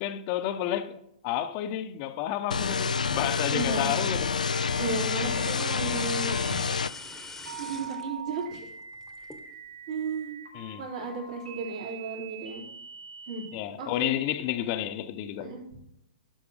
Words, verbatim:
Kan tahu-tahu melek, apa ini? Nggak paham aku kan. Bahasa aja nggak tahu gitu. Iya, diinjak-injak. Hmm. Malah ada presiden A I baru gitu ya. Hmm. Ya. Oh, oh ini ini penting juga nih, ini penting juga. Hmm.